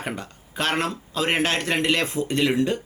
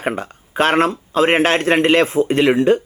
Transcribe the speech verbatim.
കണ്ട കാരണം അവർ രണ്ടായിരത്തി രണ്ടിലെ ഇതിലുണ്ട്.